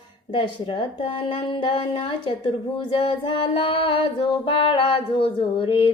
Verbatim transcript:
दशरथ नंदन चतुर्भुज झाला, जो बाळा जो जो रे